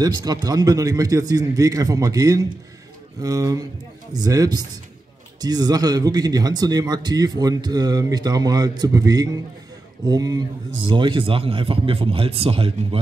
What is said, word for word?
selbst gerade dran bin und ich möchte jetzt diesen Weg einfach mal gehen, ähm, selbst diese Sache wirklich in die Hand zu nehmen aktiv und äh, mich da mal zu bewegen, um solche Sachen einfach mir vom Hals zu halten.